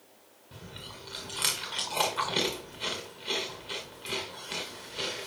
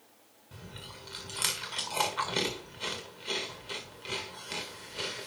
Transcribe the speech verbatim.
(no speech)